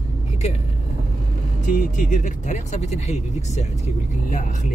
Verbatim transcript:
تيدير داك التعليق صافي تنحيدو ديك الساعات، كيقول لك لا خلي